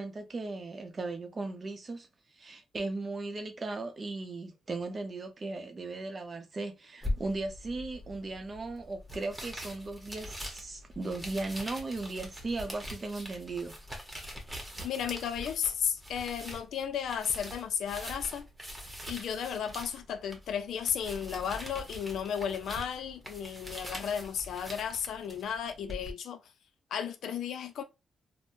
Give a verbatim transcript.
Cuenta que el cabello con rizos es muy delicado y tengo entendido que debe de lavarse un día sí, un día no, o creo que son dos días, dos días no y un día sí, algo así tengo entendido. Mira, mi cabello es- eh, no tiende a hacer demasiada grasa y yo de verdad paso hasta te- tres días sin lavarlo y no me huele mal, ni me agarra demasiada grasa, ni nada. Y de hecho, a los tres días es como